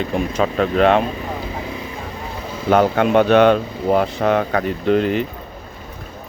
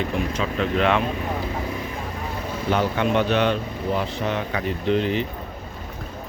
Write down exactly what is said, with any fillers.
চট্টগ্রাম লালখান বাজার ওয়াসা কাদিরদৈরি